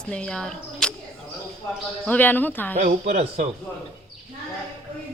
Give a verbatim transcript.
ને યાર હવે આનું શું થાય ઉપર જ સૌ